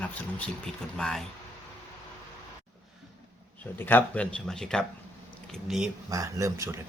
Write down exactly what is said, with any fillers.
สนับสนุนสิ่งผิดกฎหมายสวัสดีครับเพื่อนสมาชิกครับคลิปนี้มาเริ่มสุดเลย